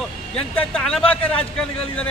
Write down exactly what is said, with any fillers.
ಎಂತೆಂತ ಅನಬಾಕ ರಾಜಕಾರಣಿಗಳಿದ್ದಾರೆ.